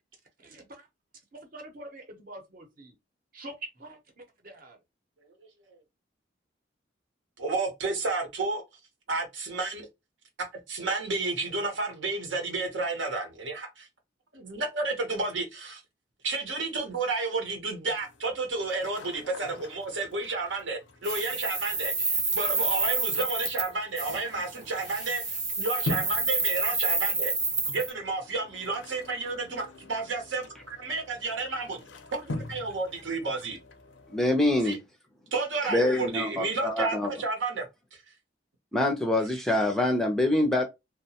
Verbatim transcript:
Sponsorat var به اتوباس پرسی شما مادر بابا پسر تو حتما حتما به یکی دو نفر ویو زدی بهت رای ندن یعنی نداره تو تو بازی چجوری تو دو رای آوردی دو ده تا تو تو ارور بودی پسر خوب محسن گویی شهرونده لویر شهرونده با آقای روزبه ماله شهرونده آقای محسود شهرونده یا شهرونده مهران شهرونده یه دونه مافیا میلاد سیفه یه دونه تو مافیا سیف همه قضیاره من بود تو دو رای آوردی توی بازی ببین تو دو رای آوردی میلاد شهرونده شهرونده من تو بازی شهروندم ببین بعد